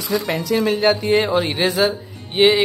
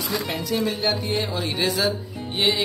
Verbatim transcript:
इसमें पेंसिल मिल जाती है और इरेजर। ये